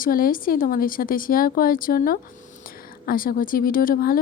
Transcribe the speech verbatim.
চলে এসেছি তোমাদের সাথে শেয়ার করার জন্য। আশা করছি ভিডিওটা ভালো